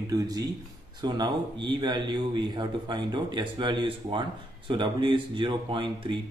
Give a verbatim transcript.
into G. So now E value we have to find out. S value is one. So W is zero point three